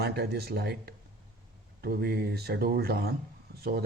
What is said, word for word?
I wanted this light to be scheduled on so that